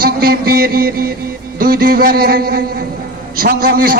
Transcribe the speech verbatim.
বিএনপির দুই দুইবারের সংগ্রামী